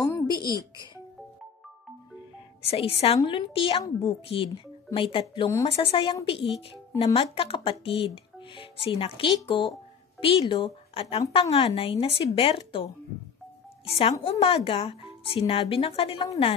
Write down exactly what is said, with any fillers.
Biik. Sa isang luntiang bukid, may tatlong masasayang biik na magkakapatid, sina Kiko, Pilo at ang panganay na si Berto. Isang umaga, sinabi ng kanilang nanay